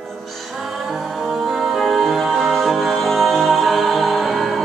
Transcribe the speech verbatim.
(no speech)